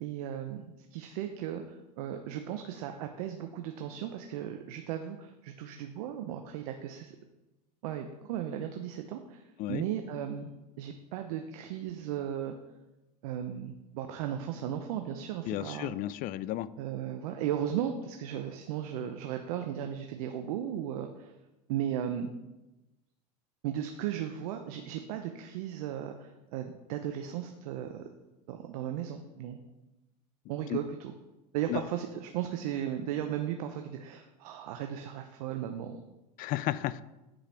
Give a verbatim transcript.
et hem, ce qui fait que, heu, je pense que ça apaise beaucoup de tensions parce que je t'avoue, je touche du bois. Bon après il a que seize ouais, quand même, il a bientôt dix-sept ans, Ouais. mais hem, j'ai pas de crise, heu, hem, bon après un enfant, c'est un enfant, bien sûr, hein, c'est Bien pas, sûr, bien sûr, évidemment. heu, voilà et heureusement parce que je sinon je j'aurais peur, je me dirais: «Mais j'ai fait des robots ou heu?» mais hem mais de ce que je vois, j'ai j'ai pas de crise, heu heu, d'adolescence, heu, dans dans ma maison, non. On OK. rigole plutôt. D'ailleurs Bah parfois c'est je pense que c'est d'ailleurs même lui parfois qui dit: «Oh arrête de faire la folle maman».